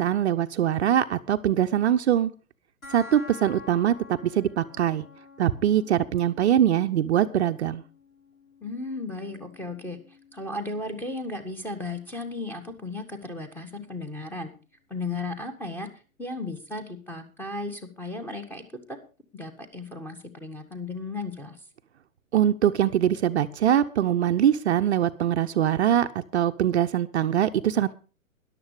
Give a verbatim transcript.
pesan lewat suara atau penjelasan langsung. Satu pesan utama tetap bisa dipakai, tapi cara penyampaiannya dibuat beragam. Hmm, baik, oke oke. Kalau ada warga yang nggak bisa baca nih atau punya keterbatasan pendengaran, pendengaran apa ya yang bisa dipakai supaya mereka itu tetap dapat informasi peringatan dengan jelas? Untuk yang tidak bisa baca, pengumuman lisan lewat pengeras suara atau penjelasan tangga itu sangat